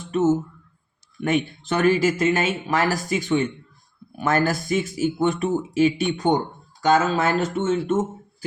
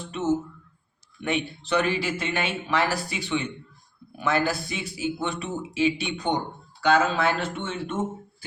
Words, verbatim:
To नाही sorry इथे three नाही मायनस सिक्स होईल. Minus six equals to eighty four कारण मायनस टू इंटू